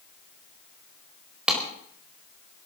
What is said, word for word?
(no speech)